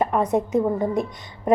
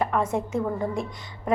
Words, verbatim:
ఆసక్తి ఉంటుంది.